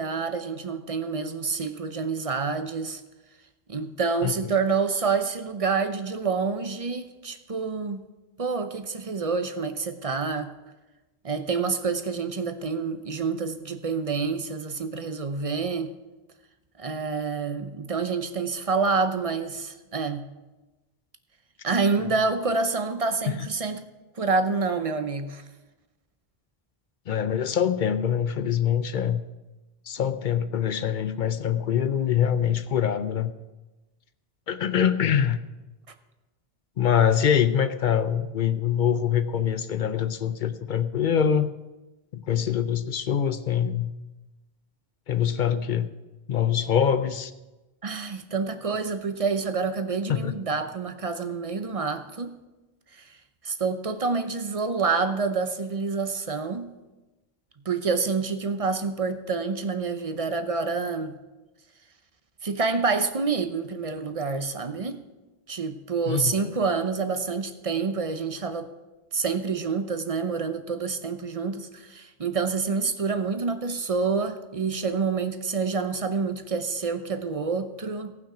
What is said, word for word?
a gente não tem o mesmo ciclo de amizades. Então, se tornou só esse lugar de de longe, tipo, pô, o que que você fez hoje? Como é que você tá? É, tem umas coisas que a gente ainda tem juntas de pendências, assim, pra resolver. É, então a gente tem se falado, mas é, ainda o coração não tá cem por cento curado, não, meu amigo. É, mas é só o tempo, né? Infelizmente é só o tempo para deixar a gente mais tranquilo e realmente curado, né? Mas e aí, como é que tá o, o novo recomeço aí na vida do solteiro? Tá tranquilo? Tem conhecido outras pessoas? Tem, tem buscado o quê? Novos hobbies? Ai, tanta coisa, porque é isso. Agora eu acabei de me mudar para uma casa no meio do mato. Estou totalmente isolada da civilização, porque eu senti que um passo importante na minha vida era agora ficar em paz comigo, em primeiro lugar, sabe? Tipo, Uhum. cinco anos é bastante tempo, e a gente tava sempre juntas, né? Morando todo esse tempo juntas. Então você se mistura muito na pessoa e chega um momento que você já não sabe muito o que é seu, o que é do outro.